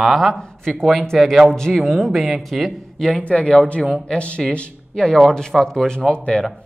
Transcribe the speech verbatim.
barra, ficou a integral de um bem aqui, e a integral de um é x, e aí a ordem dos fatores não altera.